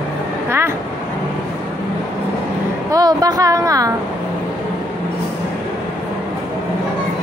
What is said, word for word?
Ha? Oh, baka nga.